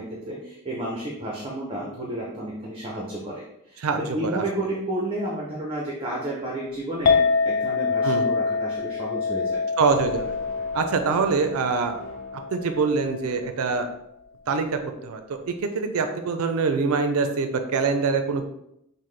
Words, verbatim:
ক্ষেত্রে এই মানসিক ভারসাম্যটা ধরে রাখতে অনেকখানি সাহায্য করে। তো সাহায্য করে এইভাবে আসলে। করে করলে আমার ধারণা যে কাজ আর বাড়ির জীবনে এক ধরনের হুম। ভারসাম্য রাখাটা আসলে সহজ হয়ে যায়। সহজ হয়ে যাবে। আচ্ছা তাহলে আ আপনি যে বললেন যে এটা তালিকা করতে হয়। তো এক্ষেত্রে কি আপনি কোন ধরনের রিমাইন্ডার সেট বা ক্যালেন্ডারে কোন